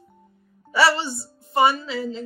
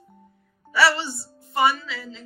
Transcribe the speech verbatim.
that was fun and